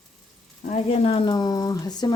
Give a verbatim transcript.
ಹಾಗೆ ನಾನು ಹಸಿ